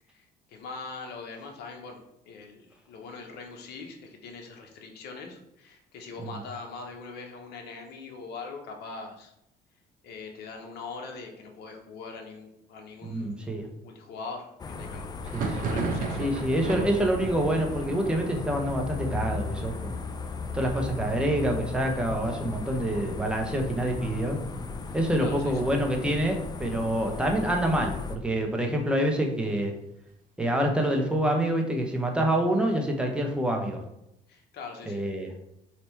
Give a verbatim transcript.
Es más, lo demás también, bueno, el, lo bueno del Rainbow Six es que tiene esas restricciones, que si vos matas más de una vez a un enemigo o algo, capaz eh, te dan una hora de que no podés jugar a, ni, a ningún sí. multijugador. Sí, sí, eso, eso es lo único bueno, porque últimamente se está mandando bastante cagado eso. Todas las cosas que agrega o que saca o hace un montón de balanceos que nadie pidió. Eso es lo poco bueno que tiene, pero también anda mal, porque por ejemplo hay veces que eh, ahora está lo del fuego amigo, viste que si matás a uno ya se te activa el fuego amigo. Claro, sí, eh, sí.